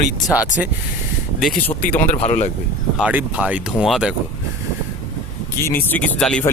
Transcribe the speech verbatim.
ইচ্ছা আছে, দেখে সত্যিই তোমাদের ভালো লাগবে। আরে ভাই ধোঁয়া দেখো, কি নিশ্চয়ই কিছু জ্বালিয়ে